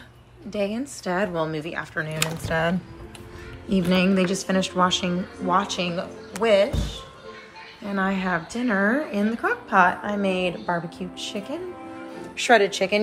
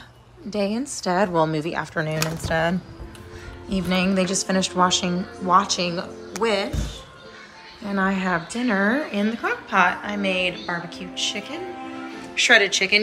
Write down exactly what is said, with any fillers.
Day instead, well, movie afternoon instead. Evening, they just finished washing, watching Wish. And I have dinner in the crock pot. I made barbecue chicken, shredded chicken.